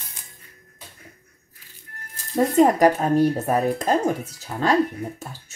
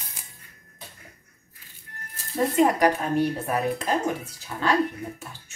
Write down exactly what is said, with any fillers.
በዚህ አጋጣሚ በዛሬው ቀን ወደዚህ ቻናል የመጣችሁ